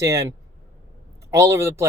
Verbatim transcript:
stand all over the place.